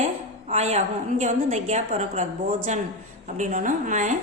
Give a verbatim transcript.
ஆயாகும். இங்கே வந்து இந்த கேப் வரக்கூடாது. போஜன் அப்படின்னா மை